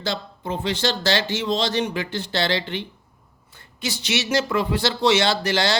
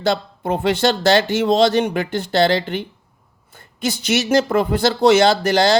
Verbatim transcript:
The professor that he was in British territory. किस चीज़ ने professor को याद दिलाया